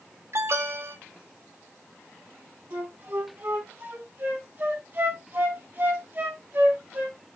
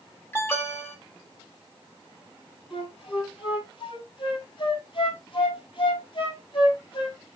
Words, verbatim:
(no speech)